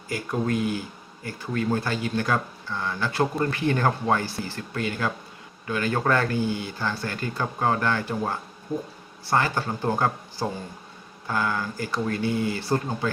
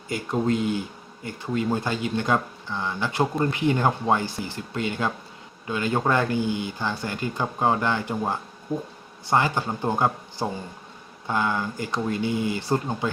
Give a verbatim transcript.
เอกกวีเอกทวีมวยไทยยิมนะครับนักชกรุ่นพี่นะครับวัยสี่สิบปีนะครับโดยในยกแรกนี่ทางแสนอาทิตย์ครับก็ได้จังหวะฮุกซ้ายตัดลำตัวครับส่งทางเอกกวีนี่ซุดลงไป